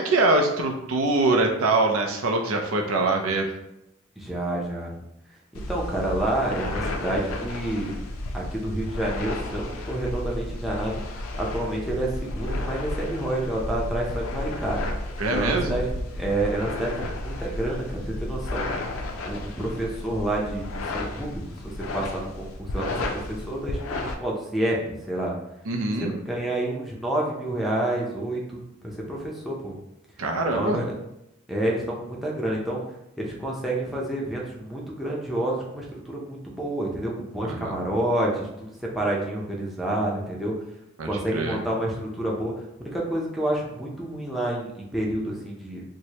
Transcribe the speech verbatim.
Que é a estrutura e tal, né? Você falou que já foi pra lá ver. Já, já. Então, cara, lá é uma cidade que, aqui do Rio de Janeiro, se eu não estou redondamente enganado, atualmente ele é seguro, mas recebe royalties, ela tá atrás só de Maricá. É ela mesmo? É uma cidade, é, ela é uma cidade com muita grana, cara, você tem noção. Um professor lá de ensino público, se você passar no concurso lá para ser professor, deixa um modo, se é, sei lá, uhum. Você ganha aí uns nove mil reais, oito, para ser professor, pô. Caramba! Então, é, é, eles estão com muita grana, então eles conseguem fazer eventos muito grandiosos com uma estrutura muito boa, entendeu? Com bons camarotes, tudo separadinho, organizado, entendeu? Pode conseguem crer. Montar uma estrutura boa. A única coisa que eu acho muito ruim lá em, em período assim de